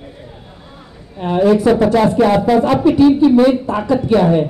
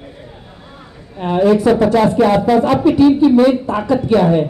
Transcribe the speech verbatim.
एक सौ पचास के आसपास। आपकी टीम की मेन ताकत क्या है?